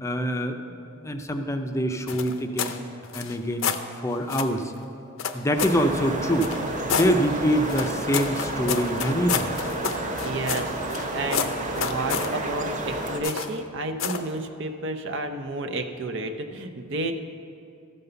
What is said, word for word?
uh, and sometimes they show it again and again for hours. That is also true. They repeat the same story many times. Yes, and what about accuracy? I think newspapers are more accurate. They